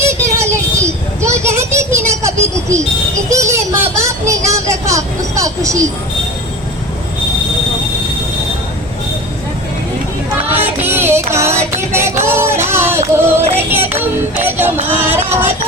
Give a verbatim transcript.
की तरह लड़की जो रहती थी ना कभी दुखी, इसीलिए माँ बाप ने नाम रखा उसका खुशी। काटी काटी पे गोरा गोरे के तुम पे जो मारा